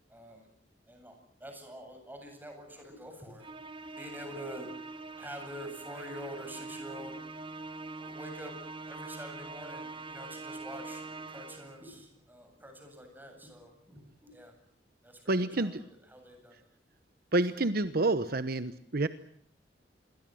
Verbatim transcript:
Um, and that's all, all these networks sort of go for. Being able to have their four-year-old or six-year-old wake up every Saturday morning, you know, to just watch cartoons, uh, cartoons like that. So, yeah, that's But pretty you much can, how, do, how they've done it. but you can do both. I mean,